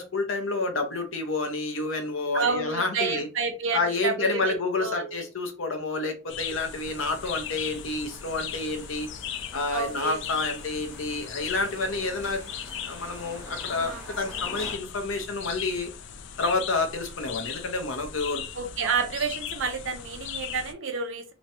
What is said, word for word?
School టైమ్‌లో WTO అని, UNO అని అవును. అలాంటివి ఐఎఫ్ఐబి ఆహ్, అని, ఏంటి అని మళ్ళీ గూగుల్‌లో డబ్ల్యూహెచ్ఓ సెర్చ్ అని. చేసి చూసుకోవడమో, లేకపోతే ఇలాంటివి నాటో అంటే ఏంటి? ఇస్రో అంటే ఏంటి? ఆహ్, ఓకే. నాసా అంటే ఏంటి? ఇలాంటివన్నీ ఏదైనా మనము అక్కడ అంటే దానికి సంబంధించిన ఇన్ఫర్మేషన్ మళ్ళీ తర్వాత తెలుసుకునేవాడిని. ఎందుకంటే మనకు ఓకే. ఆ అబ్రివేషన్స్ మళ్ళీ దాని మీనింగ్ ఏంటని మీరు రీసెర్చ్